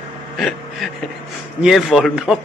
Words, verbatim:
Nie wolno